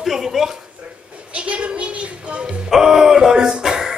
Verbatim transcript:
Hoeveel gekocht? Ik heb een mini gekocht. Oh, nice.